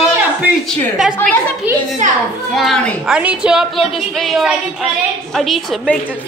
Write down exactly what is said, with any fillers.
a picture. That's, oh, that's a pizza. This is so funny. I need to upload this video. I, I, I need to make this.